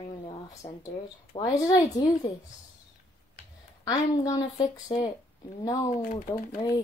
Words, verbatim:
Bring me off-centered. Why did I do this? I'm gonna fix it. No, don't rage.